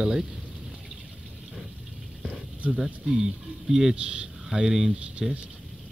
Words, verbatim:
Like, so that's the P H high range chest.